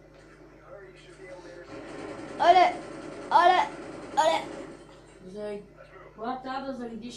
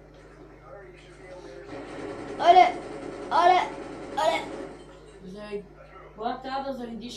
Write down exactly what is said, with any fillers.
Allez, allez, allez. Zé, quantas horas a gente